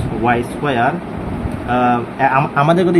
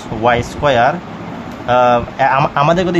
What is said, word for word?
Y square আমাদের